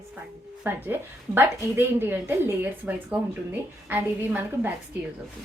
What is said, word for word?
పంచే, బట్ ఇదేంటి అంటే లేయర్స్ వైజ్ గా ఉంటుంది అండ్ ఇవి మనకు బ్యాగ్స్ కి యూజ్ అవుతుంది.